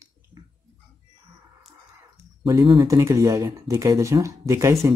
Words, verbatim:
Waliima meetanii kala yaagan dekai dashana dekai